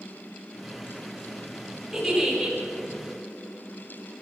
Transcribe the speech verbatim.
(no speech)